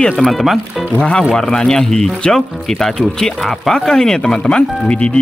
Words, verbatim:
Ya teman-teman, wah warnanya hijau. Kita cuci, apakah ini ya teman-teman? Widih.